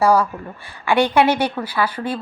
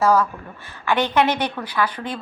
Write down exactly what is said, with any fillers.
দেওয়া হলো। আর এখানে দেখুন শাশুড়ি